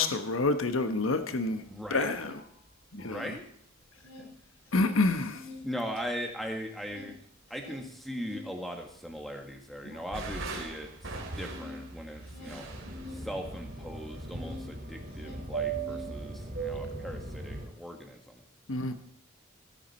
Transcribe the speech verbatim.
the road, they don't look, and right. bam. You know? Right. No, I, I, I, I can see a lot of similarities there. You know, obviously it's different when it's, you know, self-imposed, almost addictive, like versus, you know, a parasitic organism. Mm-hmm.